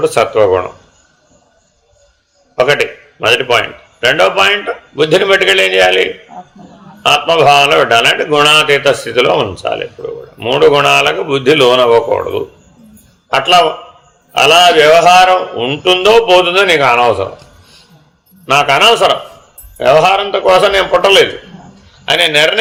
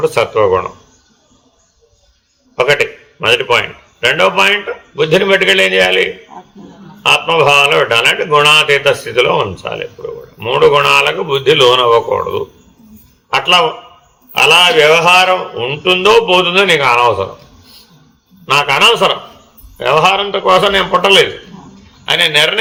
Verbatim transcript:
సత్వగుణం. ఒకటి మొదటి పాయింట్. రెండవ పాయింట్, బుద్ధిని పట్టుకెళ్ళి ఏం చేయాలి? ఆత్మభావంలో పెట్టాలి, అంటే గుణాతీత స్థితిలో ఉంచాలి ఎప్పుడు కూడా. మూడు గుణాలకు బుద్ధి లోనవ్వకూడదు. అట్లా అలా వ్యవహారం ఉంటుందో పోతుందో నీకు అనవసరం, నాకు అనవసరం, వ్యవహారంతో కోసం నేను పుట్టలేదు అనే నిర్ణయం